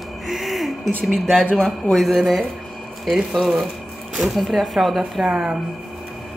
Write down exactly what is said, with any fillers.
Intimidade é uma coisa, né? Ele falou, eu comprei a fralda pra,